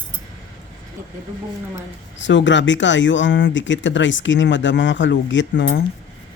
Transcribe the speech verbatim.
Bubong naman. So grabe kaayo ang dikit ka dry skin ni madam mga kalugit no.